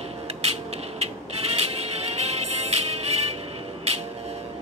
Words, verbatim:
(no speech)